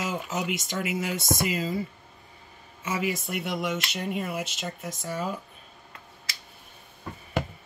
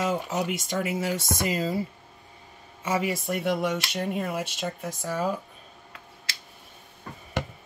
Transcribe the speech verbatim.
I'll, I'll be starting those soon. Obviously the lotion. Here, let's check this out.